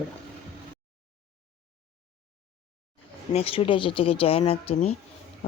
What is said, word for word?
Next video ಜೊತೆಗೆ join ಆಗ್ತೀನಿ.